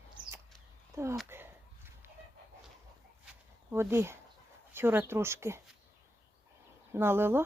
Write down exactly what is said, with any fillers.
Так. Води вчора трошки налила.